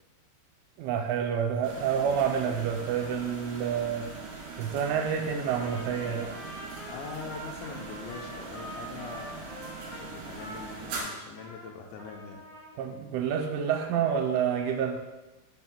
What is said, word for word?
لا حلو ده، هو عاملها دلوقتي. طيب ال بس هنعمل ايه تاني مع الملوخية؟ اه مثلا جلاش او اي حاجه عشان نعمل البشاميل تبقى تمام يعني. طب جلاش باللحمة ولا جبن؟